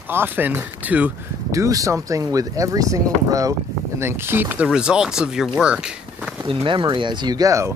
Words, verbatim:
often to do something with every single row and then keep the results of your work in memory as you go.